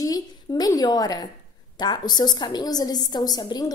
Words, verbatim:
de melhora, tá? Os seus caminhos, eles estão se abrindo